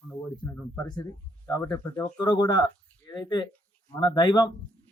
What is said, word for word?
ఓడించినటువంటి పరిస్థితి. కాబట్టి ప్రతి ఒక్కరూ కూడా ఏదైతే మన దైవం